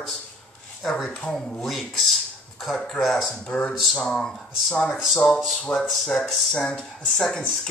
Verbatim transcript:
Every poem reeks of cut grass and bird song, a sonic salt, sweat, sex, scent, a second skin.